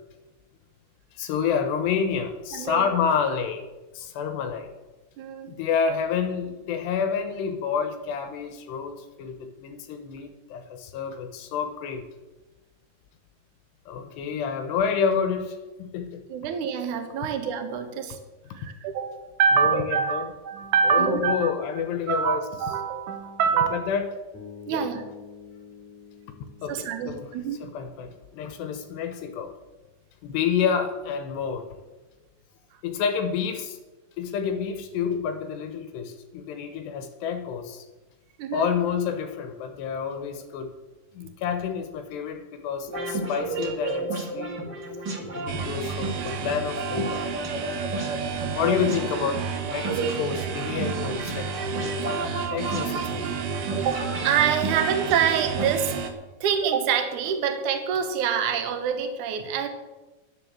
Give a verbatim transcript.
So yeah, Romania, Sarmale, Sarmale. Hmm. They are heaven. They heavenly boiled cabbage rolls filled with minced meat that are served with sour cream. Okay, I have no idea about it. Even me, I have no idea about this. Moving ahead. Oh, Hmm. oh, I'm able to hear voices. Can I cut that? Yeah, yeah. So Okay, sorry. so, Mhm. so fine, fine. Next one is Mexico. Birria and more. It's like a beef. It's like a beef stew, but with a little twist. You can eat it as tacos. All Mhm. molds are different, but they are always good. Yucatan is my favorite because it's spicier than it's sweet, with a dose of poblano flavor. What do you think about Mexico's biryani? It's like tacos itself. I haven't tried this thing exactly, but tacos, yeah, I already tried. And